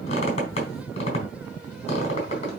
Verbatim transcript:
(no speech)